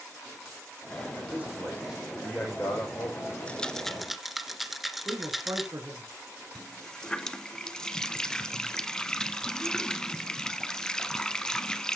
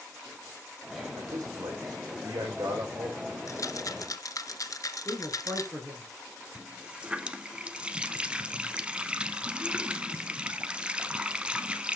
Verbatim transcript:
This place, you guys got a whole. This is place for him.